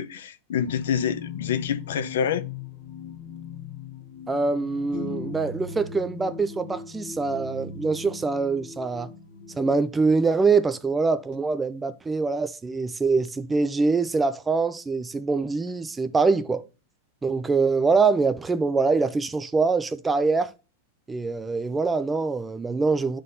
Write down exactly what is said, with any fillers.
une de tes é- équipes préférées? Euh, ben, le fait que Mbappé soit parti, ça, bien sûr, ça, ça, ça m'a un peu énervé parce que voilà, pour moi, ben, Mbappé, voilà, c'est, c'est, c'est P S G, c'est la France, c'est c'est Bondy, c'est Paris, quoi. Donc euh, voilà, mais après, bon, voilà, il a fait son choix, choix de carrière. Et, euh, et voilà, non, euh, maintenant, je vois.